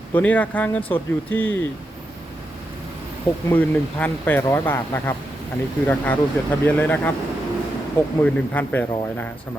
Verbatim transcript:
ตัวนี้ราคาเงินสดอยู่ที่ หกหมื่นหนึ่งพันแปดร้อย บาทนะครับอันนี้คือราคารวมจดทะเบียนเลยนะครับ หกหมื่นหนึ่งพันแปดร้อย นะฮะ